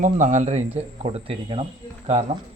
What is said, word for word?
Minimum നാലര inch കൊടുത്തിരിക്കണം. കാരണം